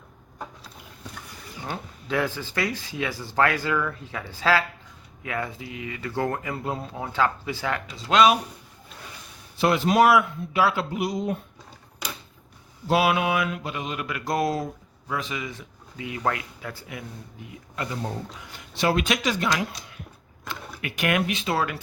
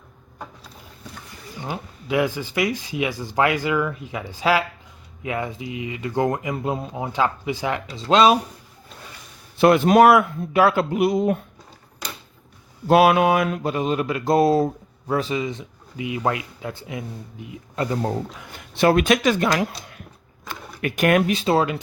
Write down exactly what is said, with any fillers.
Well, there's his face. He has his visor. He got his hat. He has the, the Go emblem on top of his hat as well. So it's more darker blue going on with a little bit of gold versus the white that's in the other mode. So we take this gun. It can be stored in